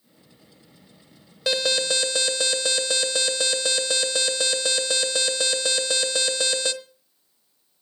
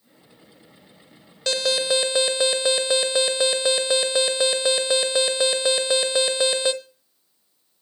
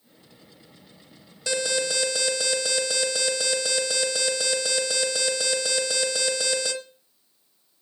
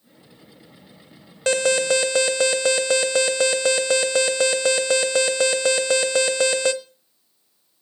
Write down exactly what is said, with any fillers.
(no speech)